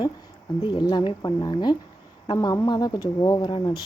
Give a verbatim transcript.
வந்து எல்லாமே பண்ணாங்க. நம்ம அம்மா தான் கொஞ்சம் ஓவராக நடிச்சு